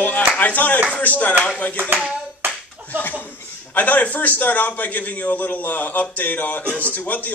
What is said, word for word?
Well, I, I thought I'd first start out by giving. I thought I'd first start out by giving you a little uh, update on as to what the